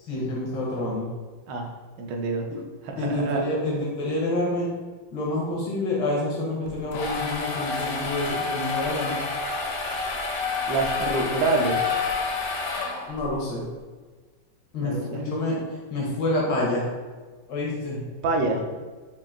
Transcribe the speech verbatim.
Sí, es que me estaba trabando. Ah, entendido. Intentaría, intentaría elevarme lo más posible a esa zona que te acabo de mencionar, que te digo de, de Magallanes. Las neutrales, no lo sé. Me, fu- yo me, me fuera para allá. ¿Oíste? Vaya.